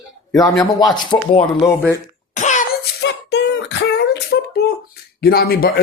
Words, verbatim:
You know what I mean? I'm going to watch football in a little bit. College football, college football. You know what I mean? But